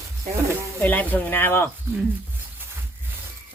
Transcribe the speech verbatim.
เอ้ยไล่ไปชมอยู่หน้าบ่